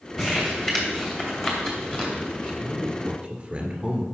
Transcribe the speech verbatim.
Okay, report your friend home.